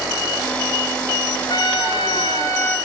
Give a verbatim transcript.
(no speech)